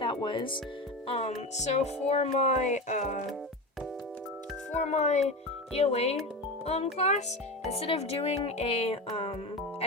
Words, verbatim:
that was. Um, so for my, uh, for my E L A, um, class, instead of doing a, um,